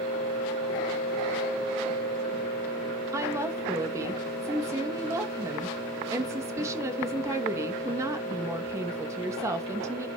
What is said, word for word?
I love Willoughby, sincerely love him, and suspicion of his integrity could not be more painful to yourself than to me.